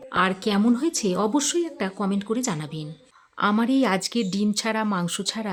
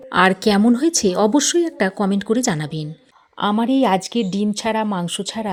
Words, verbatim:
আর কেমন হয়েছে অবশ্যই একটা কমেন্ট করে জানাবেন। আমার এই আজকের ডিম ছাড়া মাংস ছাড়া